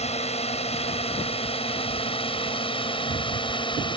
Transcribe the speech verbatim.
(no speech)